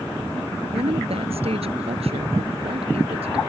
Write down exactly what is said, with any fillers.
Women of that stage of culture weren't able to